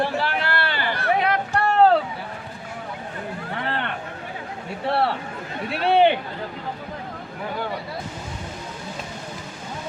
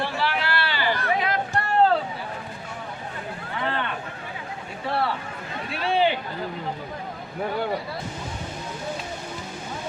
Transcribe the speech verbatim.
Lihat tuh. Nah, gitu. Ini nih.